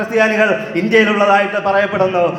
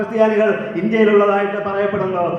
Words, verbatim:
ക്രിസ്ത്യാനികൾ ഇന്ത്യയിലുള്ളതായിട്ട് പറയപ്പെടുന്നു.